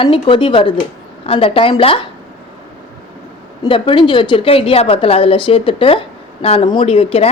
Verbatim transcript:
தண்ணி கொதி வருது. அந்த டைமில் இந்த பிழிஞ்சு வச்சுருக்க இடியாப்பத்தில் அதில் சேர்த்துட்டு நான் மூடி வைக்கிறேன்.